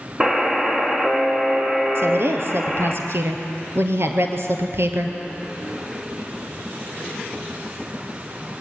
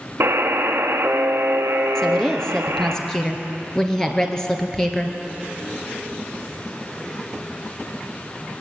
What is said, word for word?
So it is, said the prosecutor, when he had read the slip of paper.